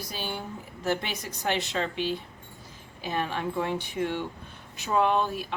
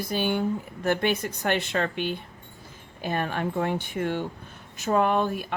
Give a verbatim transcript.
Using the basic size Sharpie, and I'm going to draw the